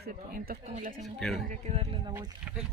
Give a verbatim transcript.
Sí, entonces, ¿cómo le hacemos? Tendría que darle la vuelta.